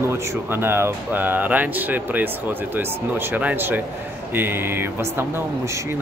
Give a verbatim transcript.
Ночью она э, раньше происходит, то есть ночью раньше. И в основном мужчина